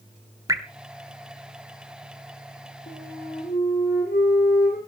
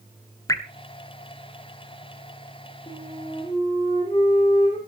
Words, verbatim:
(no speech)